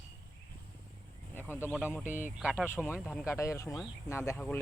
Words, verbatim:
এখন তো মোটামুটি কাটার সময়, ধান কাটাইয়ের সময়, না দেখা করলে